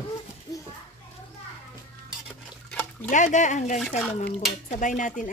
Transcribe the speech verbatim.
Ilaga hanggang sa lumambot. Sabay natin